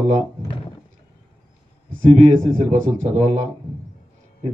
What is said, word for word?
CBSE సిలబస్లు చదవాలా,